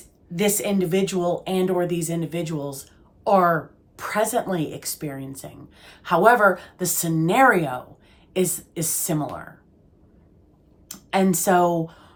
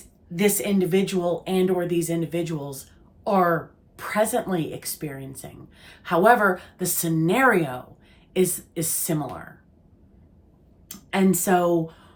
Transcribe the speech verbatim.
this individual and or these individuals are presently experiencing. However, the scenario is is similar. And so